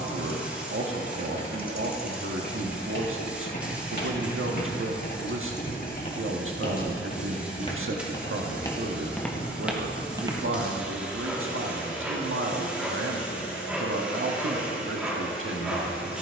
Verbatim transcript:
Congress also thought he often heard human voices, but when he held his breath for listening, he always found it had been the accepted cry of bird or whale. We find that a great spider ten miles in diameter could on an authentic register of ten miles.